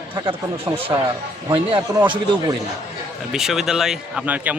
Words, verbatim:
থাকার কোনো সমস্যা হয়নি আর কোনো অসুবিধাও পড়েনি। বিশ্ববিদ্যালয় আপনার কেমন